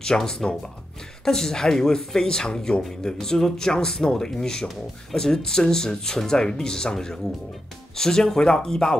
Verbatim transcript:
Jon Snow 吧。但其实还有一位非常有名的，也就是说 Jon Snow 的英雄哦，而且是真实存在于历史上的人物哦。时间回到一八五